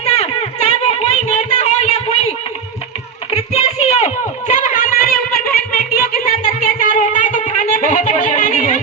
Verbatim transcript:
चाहे वो कोई नेता हो या कोई प्रत्याशी हो, जब हमारे ऊपर बहन बेटियों के साथ अत्याचार होता है तो थाने में